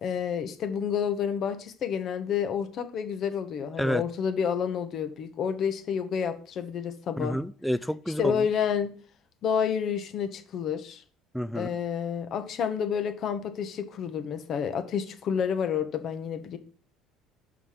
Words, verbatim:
Ee, işte bungalovların bahçesi de genelde ortak ve güzel oluyor. Hani Evet. ortada bir alan oluyor büyük. Orada işte yoga yaptırabiliriz Hı sabah. hı. E, çok güzel İşte olur. öğlen doğa yürüyüşüne çıkılır. Hı hı. Ee, akşam da böyle kamp ateşi kurulur mesela. Ateş çukurları var orada, ben yine bir